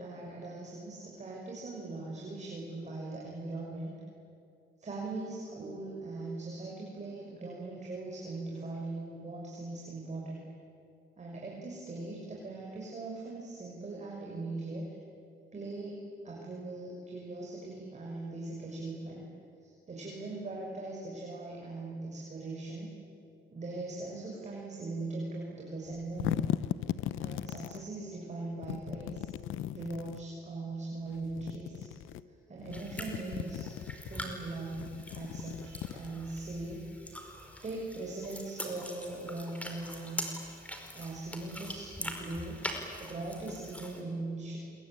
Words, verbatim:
Adolescence, the priorities are largely shaped by the environment. Family, school, and society play dominant roles in defining what seems important. And at this stage, the priorities are often simple and immediate: play, approval, curiosity, and basic achievement. The children prioritize the joy and exploration. Their sense of time is limited to the present moment, and success is defined by praise, rewards, or small victories. And emotional needs, food, love, accept, and save, take precedence over long-term needs. As teenagers include, the priorities include in which